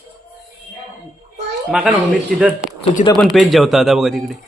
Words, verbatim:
माका नको मिरची तर सुचिता पण पेज जेवता आता बघा तिकडे.